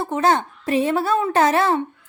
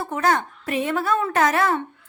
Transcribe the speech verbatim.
కూడా ప్రేమగా ఉంటారా?